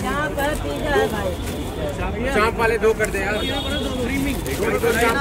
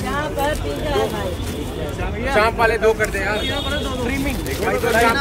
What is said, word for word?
चांप वाले दो कर दे यार।